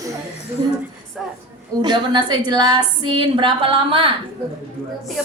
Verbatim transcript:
Udah pernah saya jelasin berapa lama?